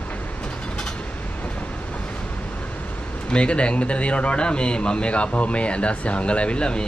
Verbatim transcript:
මේක දැන් මෙතන තියෙනකොට වඩා මේ මම මේක ආපහු මේ ඇඳස්සේ හංගලා ඇවිල්ලා මේ